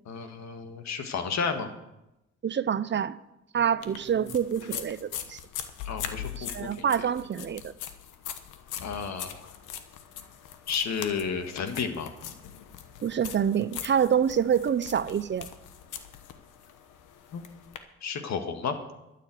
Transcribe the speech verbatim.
呃，是防晒吗？不是防晒，它不是护肤品类的东西。啊，不是护肤是品。化妆品类的。啊，是粉饼吗？不是粉饼，它的东西会更小一些。是口红吗？